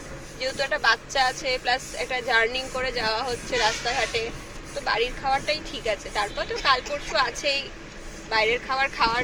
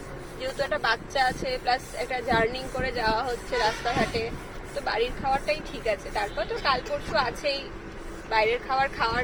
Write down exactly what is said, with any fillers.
যেহেতু একটা বাচ্চা আছে প্লাস একটা জার্নিং করে যাওয়া হচ্ছে রাস্তাঘাটে, তো বাড়ির খাবারটাই ঠিক আছে। তারপর তো কাল পরশু আছেই বাইরের খাবার খাওয়ার